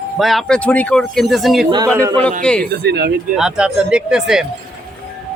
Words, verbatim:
ভাই আপনি ছুরি কিনতেছেন কি কুরবানি উপলক্ষে? আচ্ছা আচ্ছা দেখতেছেন